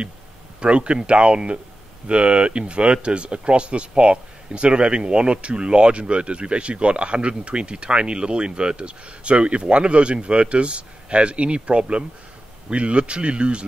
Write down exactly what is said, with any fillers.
broken down the inverters across this path. Instead of having one or two large inverters, we've actually got one hundred twenty tiny little inverters. So if one of those inverters has any problem, we literally lose